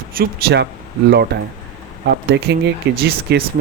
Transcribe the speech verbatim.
चुपचाप लौट आएँ। आप देखेंगे कि जिस केस में